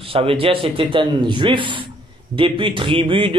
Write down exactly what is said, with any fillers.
Ça veut dire que c'était un juif depuis tribu de